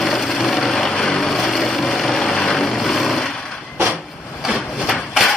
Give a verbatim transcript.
(no speech)